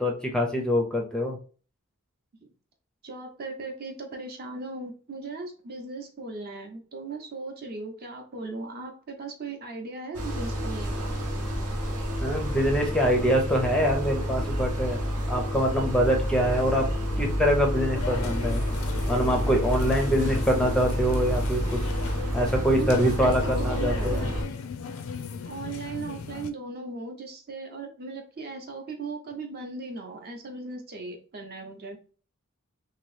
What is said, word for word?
तो अच्छी खासी जॉब करते हो। जॉब कर करके तो परेशान हूँ। मुझे ना बिजनेस खोलना है, तो मैं सोच रही हूँ क्या खोलूँ। आपके पास कोई आइडिया है बिजनेस खोलने का? बिजनेस के आइडियाज तो है यार मेरे पास, बट आपका मतलब बजट क्या है और आप किस तरह का बिजनेस पसंद है। मतलब आप कोई ऑनलाइन बिजनेस करना चाहते हो या फिर कुछ ऐसा कोई सर्विस वाला करना चाहते हो। ऑनलाइन ऑफलाइन दोनों हो जिससे, और मतलब कि ऐसा हो कि वो कभी बंद ही ना हो, ऐसा बिजनेस चाहिए करना है मुझे।